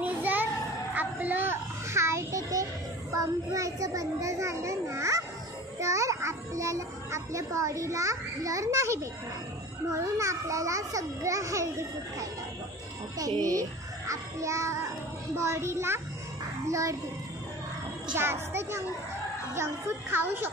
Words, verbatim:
जर आपलं हार्ट ते पंप व्हायचं बंद झालं ना तर आपल्याला आपल्या बॉडीला ब्लड नाही भेटणार, म्हणून आपल्याला सगळं हेल्दी फूड खायला हवं. त्यांनी आपल्या बॉडीला ब्लड जास्त जंक जंक फूड खाऊ शकतो.